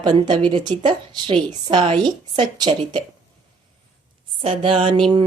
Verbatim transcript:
ಪಂತ ವಿರಚಿತ ಶ್ರೀ ಸಾಯಿ ಸಚ್ಚರಿತೆ. ಸದಾ ನಿಮ್